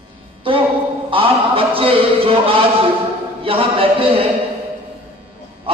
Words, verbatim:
तो आप बच्चे जो आज यहाँ बैठे हैं,